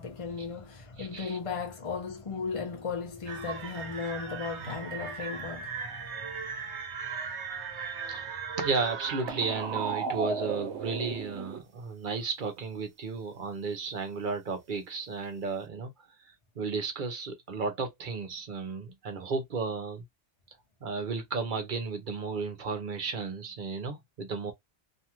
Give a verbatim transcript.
They can, you know, it bring back all the school and college days that we have learned about Angular framework. Yeah, absolutely. And uh, it was uh, really uh, uh, nice talking with you on this Angular topics. And, uh, you know, we'll discuss a lot of things um, and hope uh, uh, we'll come again with the more informations, you know, with the more